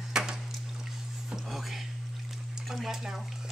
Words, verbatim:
Okay. I'm wet now.